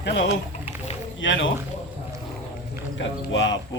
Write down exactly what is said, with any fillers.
Hello. Yan o. Kagwapo.